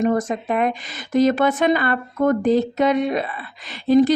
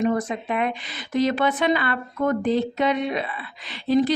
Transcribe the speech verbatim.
हो सकता है। तो ये पर्सन आपको देखकर इनकी